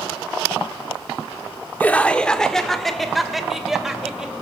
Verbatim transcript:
(no speech)